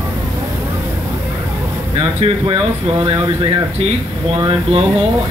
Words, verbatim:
Now tooth whales, well, they obviously have teeth, one blowhole